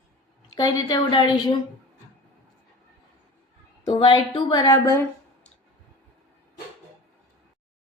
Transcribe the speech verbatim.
કઈ રીતે ઉડાડીશું? તો વાય ટુ બરાબર